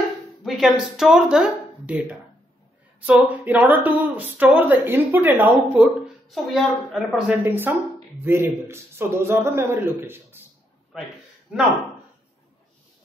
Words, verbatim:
we can store the data. So in order to store the input and output, so we are representing some variables. So those are the memory locations, right? Now